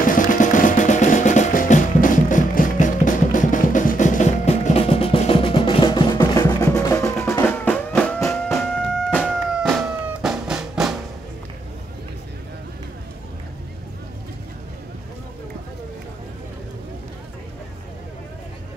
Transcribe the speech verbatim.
(no speech)